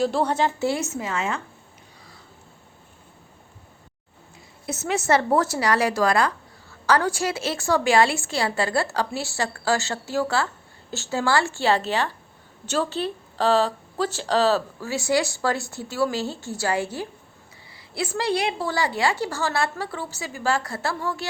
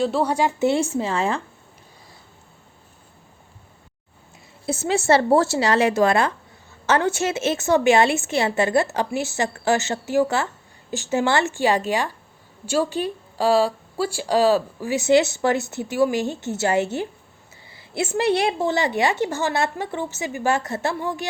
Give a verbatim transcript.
जो दो हज़ार तेईस में आया, इसमें सर्वोच्च न्यायालय द्वारा अनुच्छेद एक सौ बयालीस के अंतर्गत अपनी शक्तियों का इस्तेमाल किया गया, जो कि कुछ आ, विशेष परिस्थितियों में ही की जाएगी। इसमें यह बोला गया कि भावनात्मक रूप से विवाह खत्म हो गया